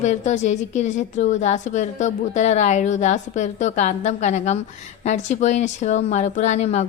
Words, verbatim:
పేరుతో చేజిక్కిన శత్రువు, దాసు పేరుతో భూతల రాయుడు, దాసు పేరుతో కాంతం కనకం, నడిచిపోయిన శవం, మరపురాని మగు,